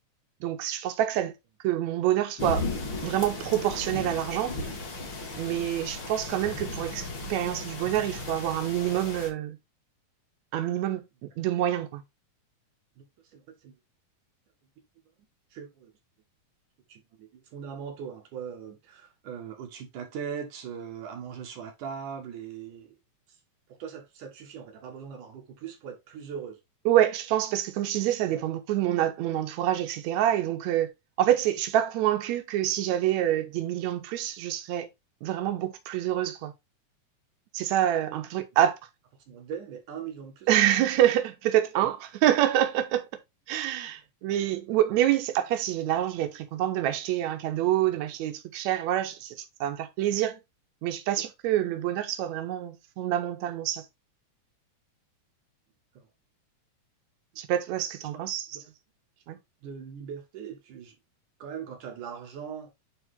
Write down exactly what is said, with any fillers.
Donc je pense pas que ça que mon bonheur soit vraiment proportionnel à l'argent, mais je pense quand même que pour expériencer du bonheur, il faut avoir un minimum, heu, un minimum de moyens, quoi. Donc toi, c'est en fait, c'est tu tu parles des fondamentaux, hein, toi, heu heu, au-dessus de ta tête, heu, à manger sur la table et pour toi, ça te ça te suffit, en fait, tu as pas besoin d'avoir beaucoup plus pour être plus heureuse? Ouais, je pense parce que comme je te disais, ça dépend beaucoup de mon a mon entourage et cetera et donc heu, en fait, c'est je suis pas convaincue que si j'avais, heu, des millions de plus, je serais vraiment beaucoup plus heureuse, quoi. C'est ça, heu, un peu le truc. Apr Pas forcément des, mais un million de plus? peut-être un. Mais ou mais oui, c'est après si j'ai de l'argent, je vais être très contente de m'acheter un cadeau, de m'acheter des trucs chers, voilà, je c'est ça va me faire plaisir. Mais je suis pas sûre que le bonheur soit vraiment fondamentalement ça. D'accord. Je sais pas toi ce que tu en penses? Ouais. De liberté et puis j quand même quand tu as de l'argent